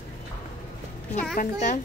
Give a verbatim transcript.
Me encanta.